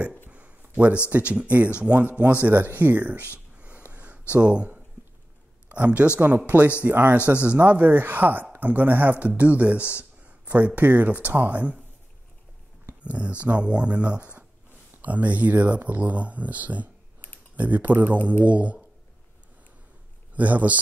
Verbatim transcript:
where the stitching is once, once it adheres. So I'm just going to place the iron. Since it's not very hot, I'm going to have to do this for a period of time. And it's not warm enough. I may heat it up a little. Let me see. Maybe put it on wool. They have a